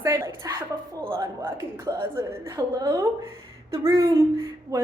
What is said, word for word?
I like to have a full-on walk-in closet. Hello? The room was